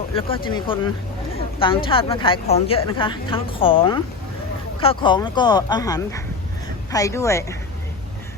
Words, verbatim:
แล้วก็จะมีคนต่างชาติมาขายของเยอะนะคะทั้งของข้าวของแล้วก็อาหารไทยด้วย